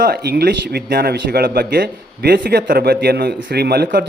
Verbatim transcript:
English ವಿಜ್ಞಾನ ವಿಷಯಗಳ ಬಗ್ಗೆ ಬೇಸಿಗೆ ತರಬೇತಿಯನ್ನು ಶ್ರೀ ಮಲ್ಲಿಕಾರ್ಜುನ